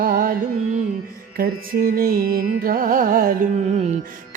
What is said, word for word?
கற்சினை என்றாலும்